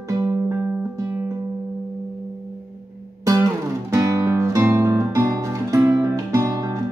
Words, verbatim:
(no speech)